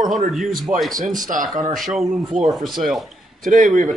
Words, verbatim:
four hundred used bikes in stock on our showroom floor for sale. Today we have a